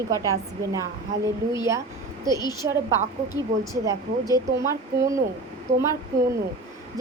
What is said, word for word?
নিকটে আসবে না। হালেলুয়া। তো ঈশ্বরের বাক্য কি বলছে দেখো, যে তোমার কোনো তোমার কোনো